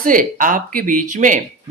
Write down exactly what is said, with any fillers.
से आपके बीच में